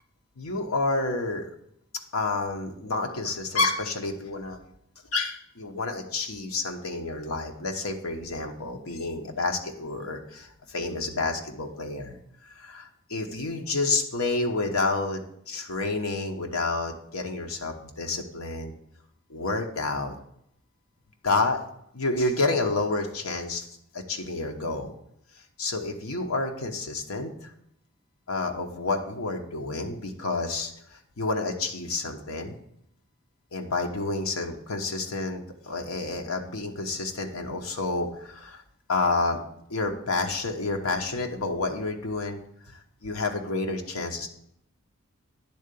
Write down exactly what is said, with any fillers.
You are um, not consistent, especially if you wanna you wanna achieve something in your life. Let's say, for example, being a basket or a famous basketball player. If you just play without training, without getting yourself disciplined, worked out, that you're, you're getting a lower chance achieving your goal. So if you are consistent uh, of what you are doing because you want to achieve something, and by doing some consistent, uh, uh, uh, being consistent, and also uh, you're passion, you're passionate about what you're doing, you have a greater chance